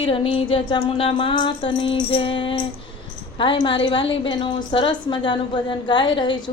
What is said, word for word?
ની જય ચામુંડા માતની જય। હાય મારી વાલી બહેનો, સરસ મજાનું ભજન ગાઈ રહી છું।